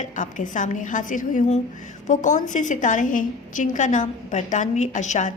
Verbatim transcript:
आपके सामने हाजिर हुई हूँ। वो कौन से सितारे हैं जिनका नाम बरतानवी अशात